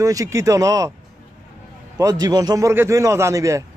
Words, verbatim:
তুমি শিক্ষিত ন তোর জীবন সম্পর্কে তুই ন জানিবে